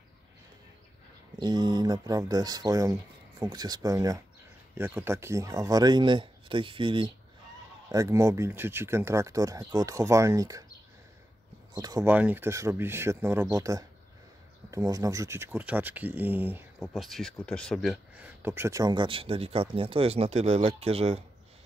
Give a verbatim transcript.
i naprawdę swoją funkcję spełnia jako taki awaryjny w tej chwili, Eggmobil czy Chicken Tractor, jako odchowalnik. Odchowalnik też robi świetną robotę. Tu można wrzucić kurczaczki i po pastwisku też sobie to przeciągać delikatnie. To jest na tyle lekkie, że